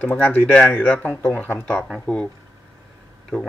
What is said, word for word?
สมการสีแดงอยู่แล้วต้องตรงกับคำตอบของครูถูก